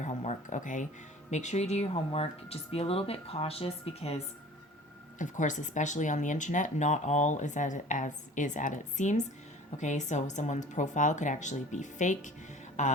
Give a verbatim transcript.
homework, okay? Make sure you do your homework. Just be a little bit cautious because, of course, especially on the internet, not all is as, as is as it seems, okay? So someone's profile could actually be fake.